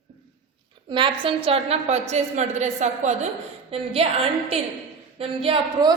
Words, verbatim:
maps and ಚಾರ್ಟ್ನ purchase ಮಾಡಿದ್ರೆ ಸಾಕು, ಅದು ನಮಗೆ ಅಂಟಿಲ್ ನಮಗೆ ಆ ಪ್ರೋ